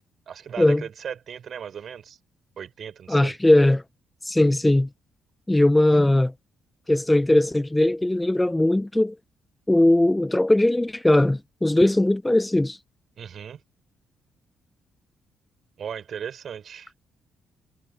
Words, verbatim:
Acho que é da década É, de setenta, né, mais ou menos? Oitenta, não acho sei. que é. Sim, sim. E uma questão interessante dele é que ele lembra muito o, o Tropa de Elite, cara. Os dois são muito parecidos. Uhum. Ó, interessante.